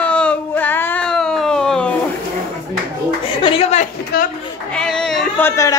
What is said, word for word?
wow. Vení que parezco el fotógrafo.